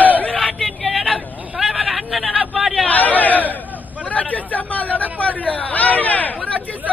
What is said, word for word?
தலைவர் அண்ணன் எடப்பாடியா, புரட்சி செம்மாள் எடப்பாடியா.